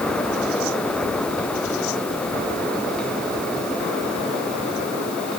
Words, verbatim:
(no speech)